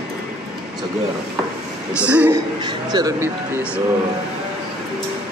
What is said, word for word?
Segar. Jeruk nipis. Oh.